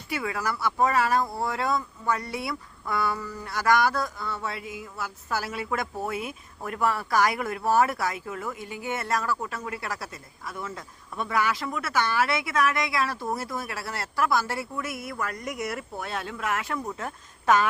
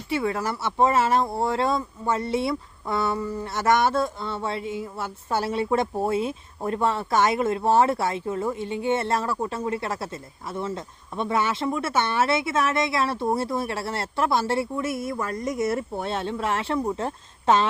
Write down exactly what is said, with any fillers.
ചുറ്റി വിടണം. അപ്പോഴാണ് ഓരോ വള്ളിയും അതാത് വഴി സ്ഥലങ്ങളിൽ കൂടെ പോയി ഒരുപാട് കായ്കൾ ഒരുപാട് കായ്ക്കുള്ളൂ. ഇല്ലെങ്കിൽ എല്ലാം കൂടെ കൂട്ടം കൂടി കിടക്കത്തില്ലേ. അതുകൊണ്ട് അപ്പം ബ്രാഷംപൂട്ട് താഴേക്ക് താഴേക്കാണ് തൂങ്ങി തൂങ്ങി കിടക്കുന്നത്. എത്ര പന്തലിൽ കൂടി ഈ വള്ളി കയറിപ്പോയാലും ബ്രാഷംപൂട്ട് താഴെ